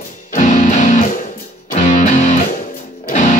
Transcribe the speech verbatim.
(no speech)